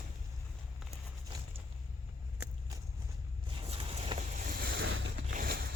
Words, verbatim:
(no speech)